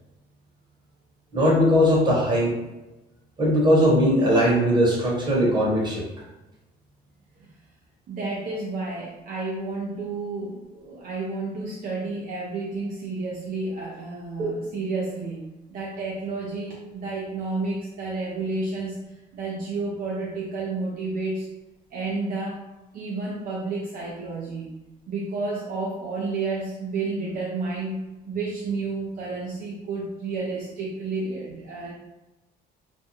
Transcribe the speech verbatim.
not because of the hype, but because of being aligned with a structural economic shift. That is why I want to I want to study everything seriously uh, uh, seriously, the technology, the economics, the regulations, the geopolitical motivates, and the even public psychology, because of all layers will determine which new currency could realistically uh,